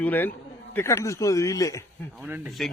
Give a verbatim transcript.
టికెట్లు తీసుకున్నది వీళ్ళే. అవునండి.